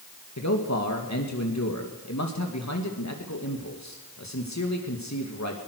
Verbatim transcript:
To go far and to endure, it must have behind it an ethical impulse, a sincerely conceived right.